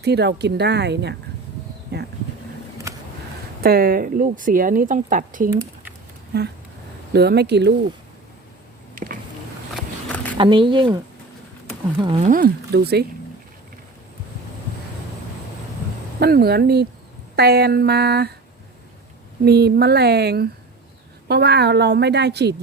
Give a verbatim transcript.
ที่เรากินได้เนี่ยเนี่ยแต่ลูกเสียนี่ต้องตัดทิ้งนะเหลือไม่กี่ลูกอันนี้ยิ่งดูสิมันเหมือนมีแตนมามีแมลงเพราะว่าเราไม่ได้ฉีด